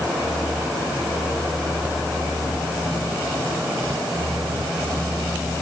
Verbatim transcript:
(no speech)